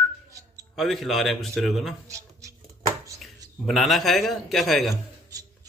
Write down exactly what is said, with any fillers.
अभी खिला रहे हैं कुछ तरह को ना। बनाना खाएगा, क्या खाएगा?